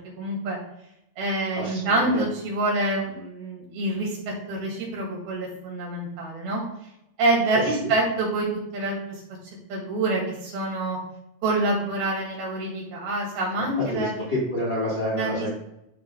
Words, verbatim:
Che comunque, ehm, intanto Assolutamente. ci vuole, mhmm, il rispetto reciproco, quello è fondamentale, no, e dal Eh sì. rispetto poi tutte le altre sfaccettature che sono collaborare nei lavori di casa, ma anche la Capisco, ris che pure è una cosa è una la cosa ris